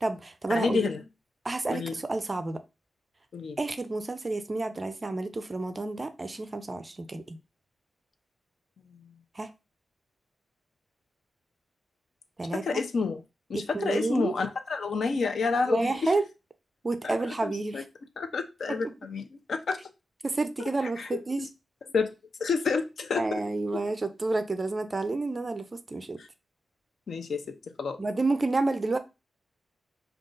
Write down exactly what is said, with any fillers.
طب طب انا عادي هقول هلا. هسألك قولي سؤال صعب بقى. قولي اخر مسلسل ياسمين عبد العزيز عملته في رمضان ده ألفين وخمسة وعشرين كان ايه؟ ها؟ مش فاكرة ثلاثة اسمه، مش فاكرة اتنين اسمه، أنا فاكرة الأغنية يا لهوي. واحد وتقابل مش حبيبي. فاكرة. تقابل حبيبي. خسرتي كده ولا ما خسرتيش؟ خسرت خسرت. ايوه شطوره كده، لازم تعلميني ان انا اللي فزت مش انت. ماشي يا ستي خلاص. وبعدين ممكن نعمل دلوقتي